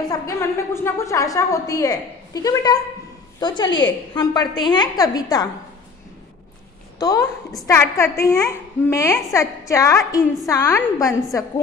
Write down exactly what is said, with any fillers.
सबके मन में कुछ ना कुछ आशा होती है, ठीक है बेटा। तो चलिए हम पढ़ते हैं कविता। तो स्टार्ट करते हैं। मैं सच्चा इंसान बन सकूं